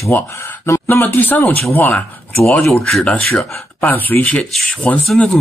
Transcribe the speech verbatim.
情况。那么，那么第三种情况呢，主要就指的是伴随一些浑身的这种